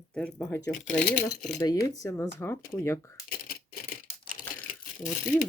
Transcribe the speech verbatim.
Теж в багатьох країнах продаються на згадку, як... От, і